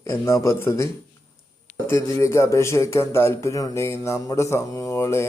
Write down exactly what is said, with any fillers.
എന്ന പദ്ധതി. സത്യദിവ്യയ്ക്ക് അപേക്ഷിക്കാൻ താല്പര്യമുണ്ടെങ്കിൽ നമ്മുടെ സമൂഹങ്ങളെ